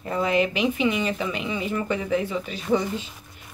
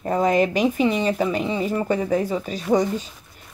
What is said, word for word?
Ela é bem fininha também, mesma coisa das outras rugs.